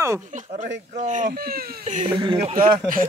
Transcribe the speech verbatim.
Aray ko. Inyok ka.